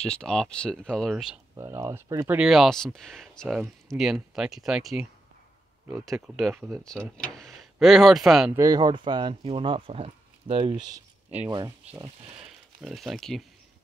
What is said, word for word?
just opposite colors. But uh, it's pretty, pretty awesome. So, again, thank you, thank you. Really tickled death with it. So, very hard to find. Very hard to find. You will not find those anywhere. So, really thank you.